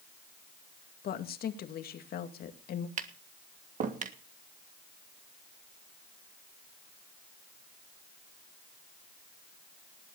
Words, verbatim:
but instinctively she felt it. And